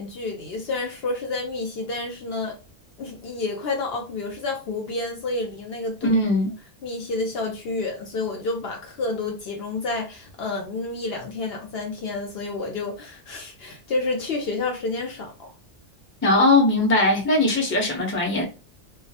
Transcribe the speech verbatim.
距离，虽然说是在密西，但是呢，也快到奥克比尔，是在湖边，所以离那个都嗯密西的校区远，所以我就把课都集中在呃那么一两天、两三天，所以我就就是去学校时间少。哦，明白。那你是学什么专业的？